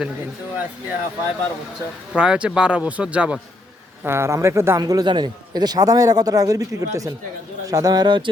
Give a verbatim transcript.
প্রায় হচ্ছে বারো বছর যাবত। আর আমরা একটু দামগুলো জানি, এদের সাদা মেয়েরা কত টাকা করে বিক্রি করতেছেন? সাদা মেয়েরা হচ্ছে